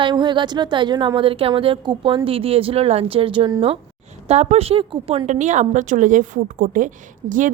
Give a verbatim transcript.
Time হয়ে গেছিলো, তাই জন্য আমাদেরকে আমাদের কুপন দিয়ে দিয়েছিলো লাঞ্চের জন্য। তারপর সেই কুপনটা নিয়ে আমরা চলে যাই ফুড কোর্টে। গিয়ে